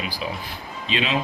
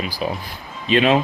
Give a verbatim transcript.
So, you know.